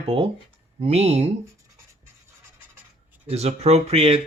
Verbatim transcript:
example, mean is appropriate